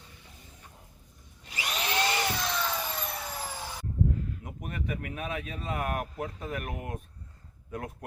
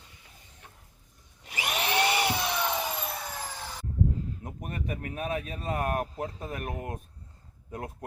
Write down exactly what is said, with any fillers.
No pude terminar ayer la puerta de los de los